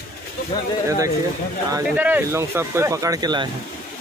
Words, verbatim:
ये देखिए आज इन लोग सब कोई पकड़ के लाए हैं।